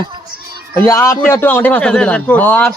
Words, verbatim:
Ya ate atu amate masa tu bilang.